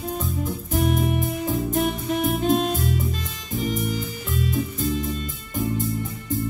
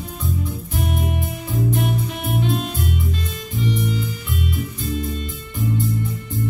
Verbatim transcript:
(no speech)